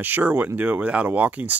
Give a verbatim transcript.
I sure wouldn't do it without a walking stick.